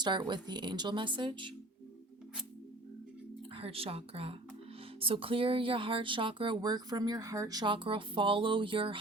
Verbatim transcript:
Start with the angel message. Heart chakra. So clear your heart chakra, work from your heart chakra, follow your